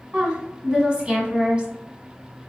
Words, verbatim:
Ah, little scamperers.